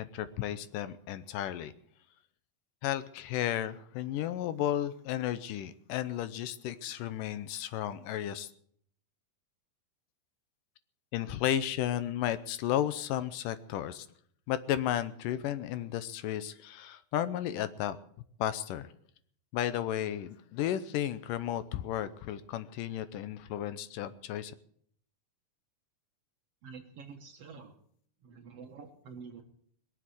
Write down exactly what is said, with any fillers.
can't replace them entirely. Healthcare, renewable energy, and logistics remain strong areas. Inflation might slow some sectors, but demand driven industries normally adapt faster. By the way, do you think remote work will continue to influence job choices? I think so. Remote, I mean,